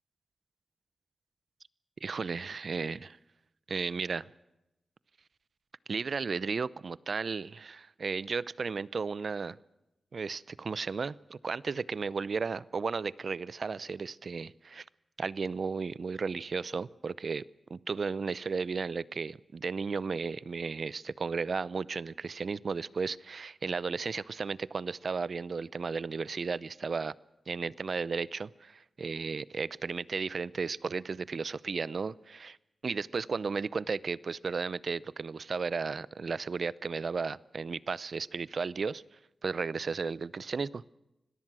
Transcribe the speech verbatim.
Híjole, eh, eh, mira, libre albedrío como tal, eh, yo experimento una, este, ¿cómo se llama? Antes de que me volviera, o bueno, de que regresara a ser este alguien muy, muy religioso, porque tuve una historia de vida en la que de niño me, me este, congregaba mucho en el cristianismo, después en la adolescencia, justamente cuando estaba viendo el tema de la universidad y estaba en el tema del derecho, eh, experimenté diferentes corrientes de filosofía, ¿no? Y después cuando me di cuenta de que pues verdaderamente lo que me gustaba era la seguridad que me daba en mi paz espiritual Dios, pues regresé a ser el del cristianismo.